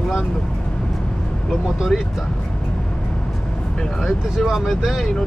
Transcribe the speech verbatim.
Los motoristas. Mira, este se va a meter y no